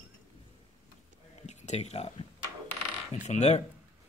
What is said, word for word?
You can take it out. And from there,